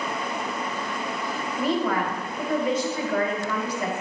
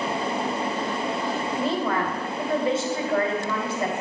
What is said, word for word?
Meanwhile, the provisions regarding contraception